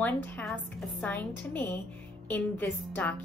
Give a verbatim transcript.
one task assigned to me in this document.